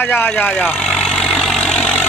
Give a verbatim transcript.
आजा आजा आजा